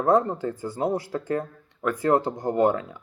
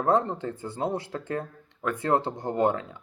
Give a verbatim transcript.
Повернутий – це знову ж таки оці от обговорення.